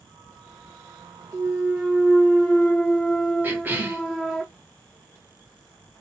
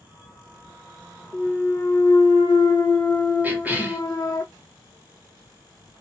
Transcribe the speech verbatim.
(no speech)